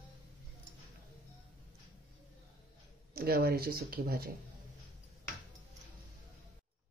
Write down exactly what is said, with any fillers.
गवारीची सुकी भाजी.